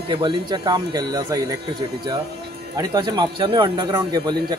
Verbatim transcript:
केबलिंगचें काम केल्लें आसा इलेक्ट्रिसिटीच्या, आनी तशें म्हापशानूय अंडरग्रावंड केबलिंगचें